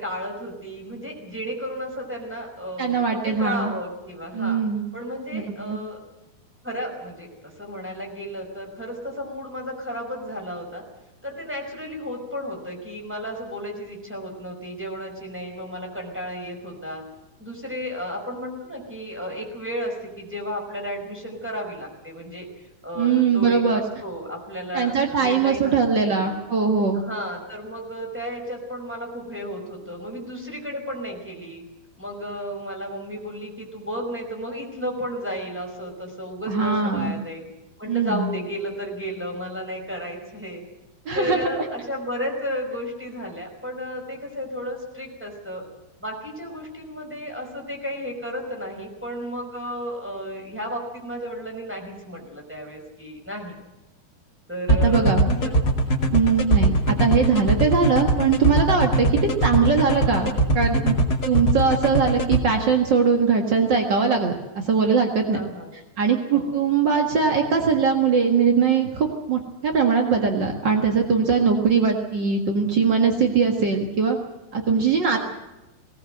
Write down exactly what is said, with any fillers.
टाळत होती. म्हणजे जेणेकरून असं त्यांना अ, त्यांना वाटेल हां. कंटाळावं किंवा हां. हं. पण म्हणजे अ, बरोबर. खरं म्हणजे तसं म्हणायला गेलं तर खरंच तसा मूड माझा खराबच झाला होता. तर ते नॅचरली होत पण होतं, की मला असं बोलायचीच इच्छा होत नव्हती, जेवणाची नाही. मग मला कंटाळा येत होता. दुसरे अ, आपण म्हणतो ना, की अ, एक वेळ असते, की जेव्हा आपल्याला ॲडमिशन करावी लागते. म्हणजे अ, हं, तो एक बरोबर. असतो आपल्याला त्यांचा टाईम असतो डेडलाईन असते. ठरलेला. हो, हो. हां, तर मग अ, त्या ह्याच्यात पण मला खूप हे होत होतं. मग मी दुसरीकडे पण नाही केली. मग अ, मला मम्मी बोलली, की "तू बघ नाहीतर मग इथलं पण जाईल असं-तसं उगाच वर्ष वाया हां. जाईल." म्हटलं, "जाऊ हं. दे, गेलं तर गेलं. मला नाही करायचंय." तर अ, अशा बऱ्याच अ, गोष्टी झाल्या. पण अ, ते कसं आहे थोडं स्ट्रिक्ट असतं. बाकीच्या गोष्टींमध्ये असं ते काही हे करत नाही. पण मग अ, अ, ह्या बाबतीत माझ्या वडिलांनी नाहीच म्हटलं त्यावेळेस, की नाही. तर आता बघा अ, असं हं, नाही. आता हे झालं ते झालं, पण तुम्हाला काय वाटतं, की ते चांगलं झालं का? कारण तुमचं असं झालं, की पॅशन सोडून घरच्यांचं ऐकावं लागलं, असं बोलायला हरकत नाही. हां, हां. आणि हो. कुटुंबाच्या एका सल्ल्यामुळे निर्णय खूप मोठ्या प्रमाणात बदलला आणि त्याचा तुमच्या नोकरीवरती, तुमची मनस्थिती असेल किंवा अ, तुमची जी नाती